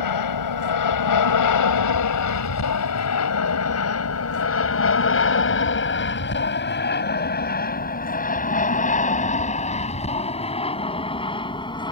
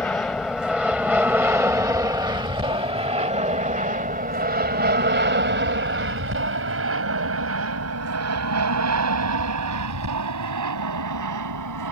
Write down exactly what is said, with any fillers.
(no speech)